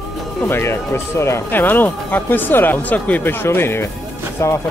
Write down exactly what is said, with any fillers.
Com'è che a quest'ora? Eh ma no, a quest'ora un sacco di pesciolini. Stava